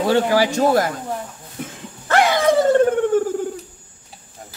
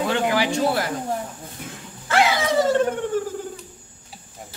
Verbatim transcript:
Udah kemajuan.